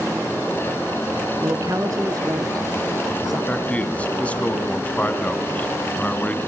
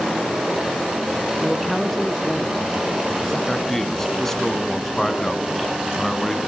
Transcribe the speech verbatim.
The accountant's right. That deal is supposed to go over five dollars. Am I right?